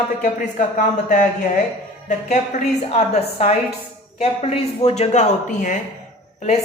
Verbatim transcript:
पे कैपिलरीज का काम बताया गया है। The capillaries are the sites, capillaries वो जगह होती हैं